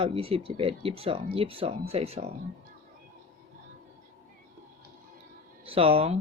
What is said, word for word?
ยี่สิบ ยี่สิบเอ็ด ยี่สิบสอง ยี่สิบสองใส่สอง สอง